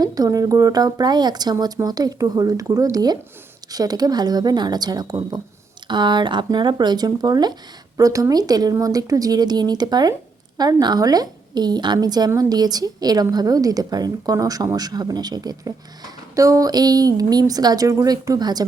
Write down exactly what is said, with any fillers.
ধনের গুঁড়োটাও প্রায় এক চামচ মতো একটু হলুদ গুঁড়ো দিয়ে সেটাকে ভালোভাবে নাড়াচাড়া করব। আর আপনারা প্রয়োজন পড়লে প্রথমেই তেলের মধ্যে একটু জিরে দিয়ে নিতে পারেন, আর না হলে এই আমি যেমন দিয়েছি এরমভাবেও দিতে পারেন, কোনো সমস্যা হবে না সেক্ষেত্রে। তো এই বিনস গাজরগুলো একটু ভাজা